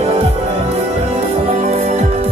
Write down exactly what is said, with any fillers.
(no speech)